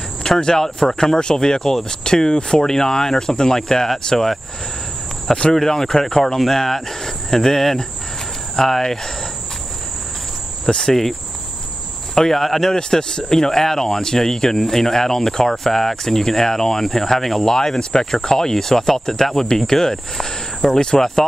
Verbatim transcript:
Turns out for a commercial vehicle it was two forty-nine or something like that, so I, I threw it on the credit card on that, and then I, let's see, oh yeah, I noticed this, you know, add-ons, you know, you can, you know, add on the Carfax, and you can add on, you know, having a live inspector call you, so I thought that that would be good, or at least what I thought.